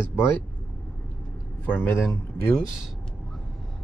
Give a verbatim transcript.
Bite for a million views.